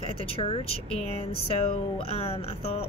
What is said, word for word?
at the church, and so um, I thought,